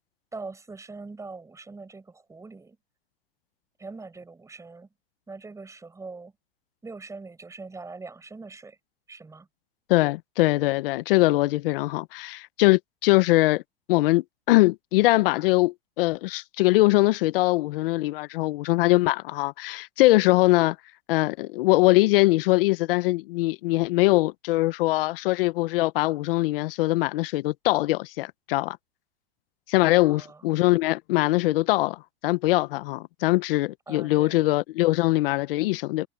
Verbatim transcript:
到四声到五声的这个弧里，填满这个五声，那这个时候六声里就剩下来两声的水，是吗？对，对对对，这个逻辑非常好。就是就是我们一旦把这个呃这个六声的水倒到五声这个里边之后，五声它就满了哈。这个时候呢，呃，我我理解你说的意思，但是你你没有就是说说这一步是要把五声里面所有的满的水都倒掉先，知道吧？先把这五五声里面满的水都倒了，咱不要它哈，咱们只有留这个六声里面的这一声，对吧？